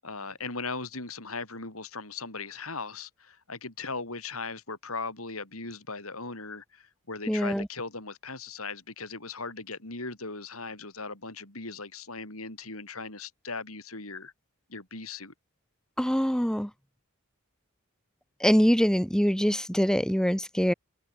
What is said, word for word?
Uh, and when I was doing some hive removals from somebody's house, I could tell which hives were probably abused by the owner, where they tried Yeah. to kill them with pesticides, because it was hard to get near those hives without a bunch of bees like slamming into you and trying to stab you through your your bee suit. Oh. And you didn't you just did it, you weren't scared.